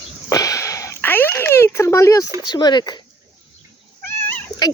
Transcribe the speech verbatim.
Ay, tırmalıyorsun şımarık. Ay.